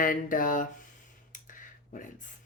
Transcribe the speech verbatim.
And uh, what else?